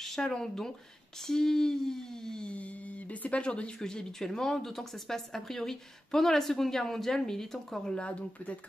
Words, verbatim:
Chalandon qui... Mais c'est pas le genre de livre que je lis habituellement, d'autant que ça se passe a priori pendant la Seconde Guerre mondiale, mais il est encore là, donc peut-être